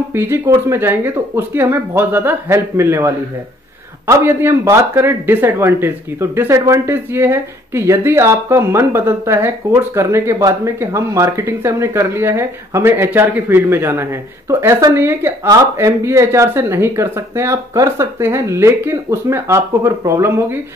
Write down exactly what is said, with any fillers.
PG course में जाएंगे तो उसकी हमें बहुत ज्यादा हेल्प मिलने वाली है। अब यदि हम बात करें डिसएडवांटेज की, तो डिसएडवांटेज ये है कि यदि आपका मन बदलता है कोर्स करने के बाद में कि हम मार्केटिंग से हमने कर लिया है, हमें एचआर की फील्ड में जाना है, तो ऐसा नहीं है कि आप एमबीए एचआर से नहीं कर सकते हैं, आप कर सकते हैं, लेकिन उसमें आपको फिर प्रॉब्लम होगी,